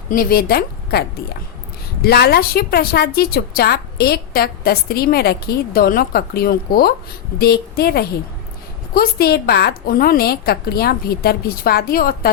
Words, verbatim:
निवेदन कर दिया। लाला शिव प्रसाद जी चुपचाप एक टक तस्तरी में रखी दोनों ककड़ियों को देखते रहे। कुछ देर बाद उन्होंने ककड़ियां भीतर भिजवा दी और